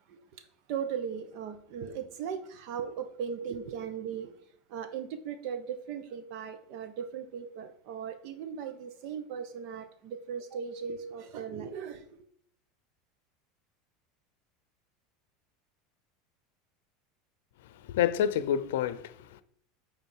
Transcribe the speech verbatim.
Totally. Uh, mm, it's like how a painting can be uh, interpreted differently by uh, different people or even by the same person at different stages of their life. That's such a good point.